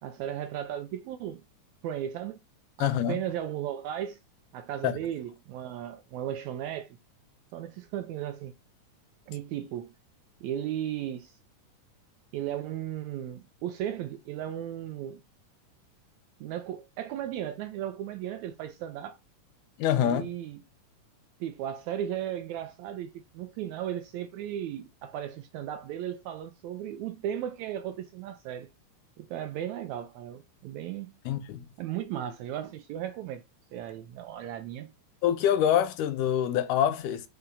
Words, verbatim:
A série é retratada tipo Friends, sabe? Aham. Apenas em alguns locais, a casa Certo. dele, uma, uma lanchonete, só nesses cantinhos assim. E tipo, eles. Ele é um. O Seinfeld, ele é um. Não é, co- é comediante, né? Ele é um comediante, ele faz stand-up. Aham. E, tipo, a série já é engraçada e, tipo, no final ele sempre aparece o stand-up dele, ele falando sobre o tema que aconteceu na série. Então é bem legal, cara. É bem. Entendi. É muito massa. Eu assisti, eu recomendo. Você aí dá uma olhadinha. O que eu gosto do The Office